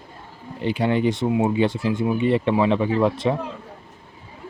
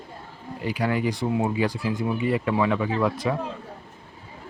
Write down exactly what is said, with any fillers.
এইখানে কিছু মুরগি আছে, ফেন্সি মুরগি, একটা ময়না পাখির বাচ্চা।